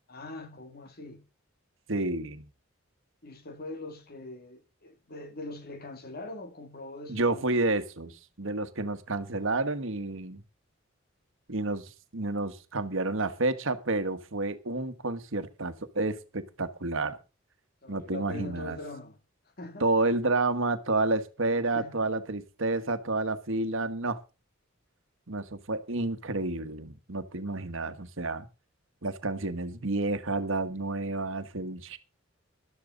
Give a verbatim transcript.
Ah, ¿cómo así? Sí, ¿Y usted fue de los que, de, de los que le cancelaron o compró yo fui después? de esos, de los que nos cancelaron y, y nos, y nos cambiaron la fecha, pero fue un conciertazo espectacular, Me no te imagino todo el imaginas. drama. Todo el drama, toda la espera, toda la tristeza, toda la fila, no, no, eso fue increíble, no te imaginas, o sea, las canciones viejas, las nuevas, el...